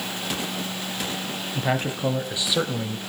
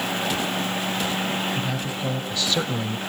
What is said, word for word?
And Patrick Collett is certainly